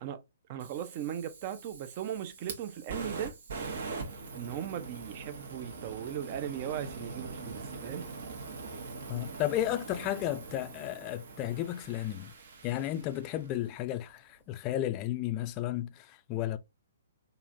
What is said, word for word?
انا انا خلصت المانجا بتاعته، بس هما مشكلتهم في الانمي ده ان هما بيحبوا يطولوا الانمي قوي عشان يجيبوا فلوس، فاهم؟ آه. طب ايه اكتر حاجة بتع... بتعجبك في الانمي؟ يعني انت بتحب الحاجة الح... الخيال العلمي مثلا، ولا